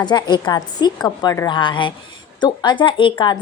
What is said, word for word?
अजा एकादशी कब पड़ रहा है। तो अजा एकादशी